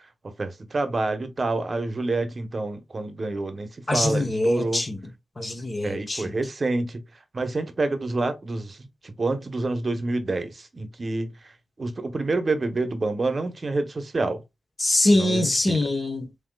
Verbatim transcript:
oferta de trabalho e tal. A Juliette, então, quando ganhou, nem se A fala, estourou. Juliette, a É, e foi Juliette. recente. Mas se a gente pega dos, lá, dos tipo, antes dos anos dois mil e dez, em que os- o primeiro B B B do Bambam não tinha rede social. Não Sim, existia. sim.